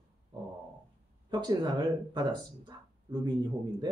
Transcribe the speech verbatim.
어, 혁신상을 받았습니다. 루미니 홈인데